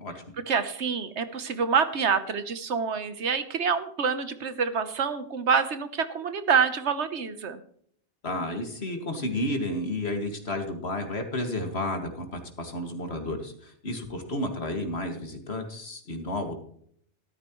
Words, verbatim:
ótimo. Porque assim é possível mapear tradições e aí criar um plano de preservação com base no que a comunidade valoriza. Tá, e se conseguirem e a identidade do bairro é preservada com a participação dos moradores, isso costuma atrair mais visitantes e novos?